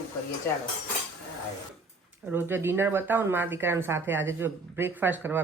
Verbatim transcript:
કરીએ ચાલો. રોજ ડિનર બતાવો ને મારા દીકરાની સાથે આજે જો બ્રેકફાસ્ટ કરવા